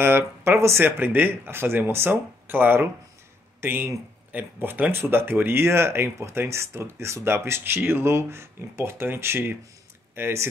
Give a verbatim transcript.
Uh, para você aprender a fazer emoção, claro, tem, é importante estudar teoria, é importante estu- estudar o estilo, é importante é, se